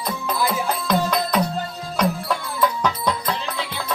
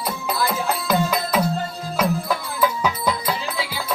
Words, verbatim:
(no speech)